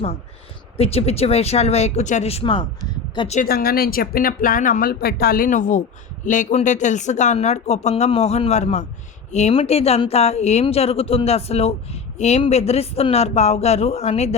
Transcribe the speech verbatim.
Charisma. పిచ్చి పిచ్చి వేషాలు వేయకు చరిష్మా. ఖచ్చితంగా నేను చెప్పిన ప్లాన్ అమలు పెట్టాలి నువ్వు, లేకుంటే తెలుసుగా అన్నాడు కోపంగా మోహన్ వర్మ. ఏమిటి ఇదంతా? ఏం జరుగుతుంది అసలు? ఏం బెదిరిస్తున్నారు బావగారు అని